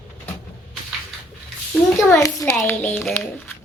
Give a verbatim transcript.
എനിക്ക് മനസ്സിലായില്ലേ ഇത്?